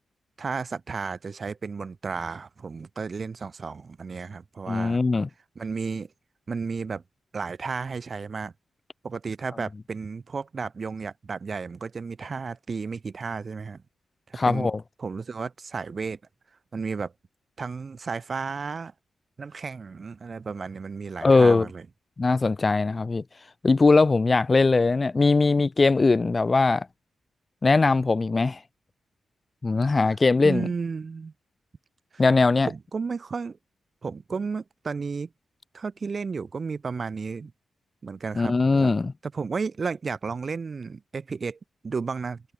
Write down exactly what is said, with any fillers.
ถ้าศรัทธาจะใช้เป็นมนตรา ผมก็เล่นสองสองอันเนี้ยครับ เพราะอืว่ามมันมีมันมีแบบหลายท่าให้ใช้มาก ปกติถ้าแบบเป็นพวกดาบยงดาบใหญ่มันก็จะมีท่าตีไม่กี่ท่าใช่ไหมฮะถ้าเป็นครับผมผมรู้สึกว่าสายเวทอะมันมีแบบทั้งสายฟ้าน้ำแข็งอะไรประมาณนี้มันมีหลายเออท่ามากเลยน่าสนใจนะครับพี่พี่พูดแล้วผมอยากเล่นเลยนะเนี่ยมีมีมีเกมอื่นแบบว่าแนะนำผมอีกไหมผมหาเกมเล่อืนม แนวแนวเนี้ยผมก็ไม่ค่อยผมก็ไม่ตอนนี้เท่าที่เล่นอยู่ก็มีประมาณนี้เหมือนกันอืครับแล้วแต่มผมก็อยากลองเล่น เอฟ พี เอส ดูบ้างนะ